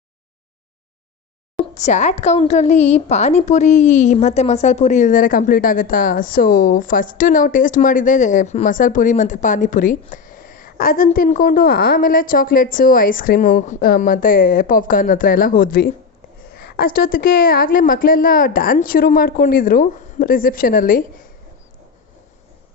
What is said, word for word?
Chat ಕೌಂಟ್ರಲ್ಲಿ panipuri ಮತ್ತು ಮಸಾಲೆ ಪುರಿ ಇಲ್ದೇ ಕಂಪ್ಲೀಟ್ ಆಗುತ್ತಾ? ಸೊ ಫಸ್ಟು ನಾವು ಟೇಸ್ಟ್ ಮಾಡಿದ್ದೆ ಮಸಾಲೆ ಪುರಿ ಮತ್ತು ಪಾನಿಪುರಿ. ಅದನ್ನು ತಿಂದ್ಕೊಂಡು ಆಮೇಲೆ ಚಾಕ್ಲೇಟ್ಸು, ಐಸ್ ಕ್ರೀಮು ಮತ್ತು ಪಾಪ್ಕಾರ್ನ್ ಹತ್ರ ಎಲ್ಲ ಹೋದ್ವಿ. ಅಷ್ಟೊತ್ತಿಗೆ ಆಗಲೇ ಮಕ್ಕಳೆಲ್ಲ ಡ್ಯಾನ್ಸ್ ಶುರು ಮಾಡ್ಕೊಂಡಿದ್ರು ರಿಸೆಪ್ಷನಲ್ಲಿ.